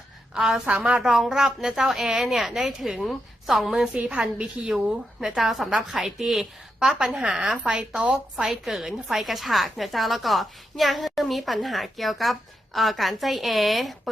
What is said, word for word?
สามารถรองรับนะเจ้าแอร์เนี่ยได้ถึง สองหมื่นสี่พัน บี ที ยู นะเจ้าสำหรับไขตีป้าปัญหาไฟตกไฟเกินไฟกระฉากนะเจ้าแล้วก็อยากให้มีปัญหาเกี่ยวกับการใจแอร์